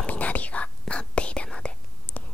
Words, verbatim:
になりが乗っているので